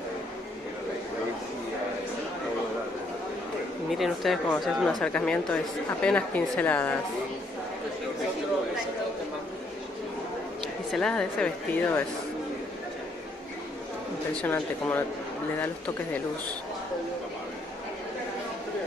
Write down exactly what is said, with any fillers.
Miren ustedes cómo haces un acercamiento, es apenas pinceladas. Pinceladas de ese vestido, es impresionante como le da los toques de luz.